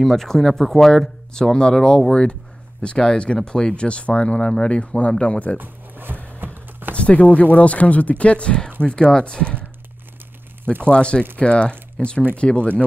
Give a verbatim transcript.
much cleanup required, so I'm not at all worried. This guy is going to play just fine when I'm ready, when I'm done with it. Let's take a look at what else comes with the kit. We've got the classic uh, instrument cable that no